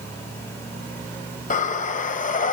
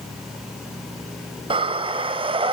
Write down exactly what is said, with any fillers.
(no speech)